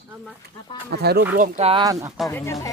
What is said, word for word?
เอามาถ่ายรูปรวมกัน